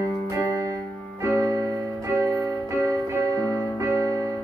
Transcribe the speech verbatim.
(no speech)